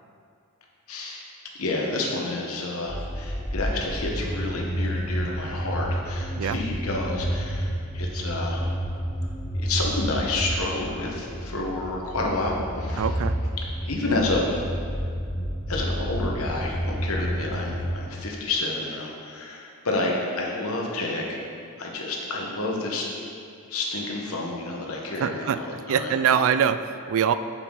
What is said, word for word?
Yeah, this one is, uh, it actually hits really near and dear to my heart Yeah. because it's, uh, it's something that I struggled with for quite a while. Okay. Even as a as an older guy, I don't care to admit I'm I'm fifty-seven now, but I I love tech. I just I love this stinking phone, you know, that I carry around all the Yeah, time. no, I know. We all